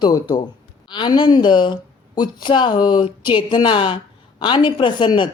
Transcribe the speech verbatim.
होतो. आनंद, उत्साह, चेतना आणि प्रसन्नता